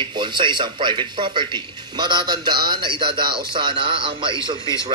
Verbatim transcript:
ipon sa isang private property. Matatandaan na idadao sana ang maisog peace